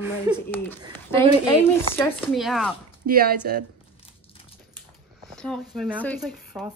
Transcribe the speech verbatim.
I'm ready to eat. Amy, eat. Amy stressed me out. Yeah, I did. Oh, my mouth so is like frothy.